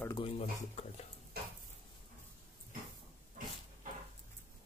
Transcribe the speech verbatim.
Start going on Flipkart.